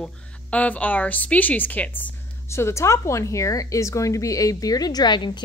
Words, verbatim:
of our species kits. So the top one here is going to be a bearded dragon kit.